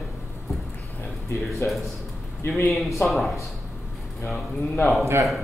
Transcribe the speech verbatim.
And Peter says, you mean sunrise? You know, no. No.